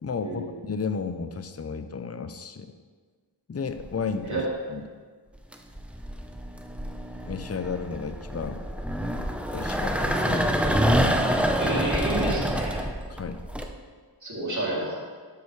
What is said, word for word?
もうこっちでレモンを足してもいいと思いますし。で、ワインと一緒に召し上がるのが一番美味しいと思います。えー、いいですね。はい。すごいおしゃれな。